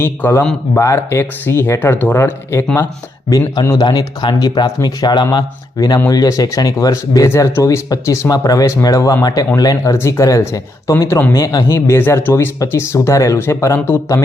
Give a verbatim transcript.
ની કલમ બાર એક સી હેઠળ ધોરણ એકમાં બિન અનુદાનિત ખાનગી પ્રાથમિક શાળામાં વિનામૂલ્ય શૈક્ષણિક વર્ષ બે હજાર ચોવીસ પચીસમાં પ્રવેશ મેળવવા માટે ઓનલાઈન અરજી કરેલ છે. તો મિત્રો મેં અહીં બે હજાર ચોવીસ પચીસ સુધારેલું છે, પરંતુ તમે